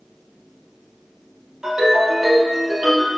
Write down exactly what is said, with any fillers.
(no speech)